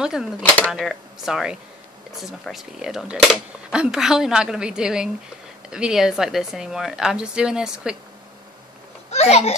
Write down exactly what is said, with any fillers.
Look at the movie Finder. Sorry, this is my first video, don't judge me. I'm probably not going to be doing videos like this anymore. I'm just doing this quick thing